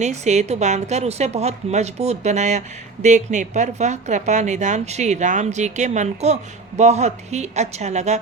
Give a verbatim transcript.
ने सेतु बांधकर उसे बहुत मजबूत बनाया। देखने पर वह कृपा निदान श्री राम जी के मन को बहुत ही अच्छा लगा।